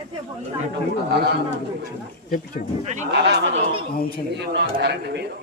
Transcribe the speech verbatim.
అవును సార్.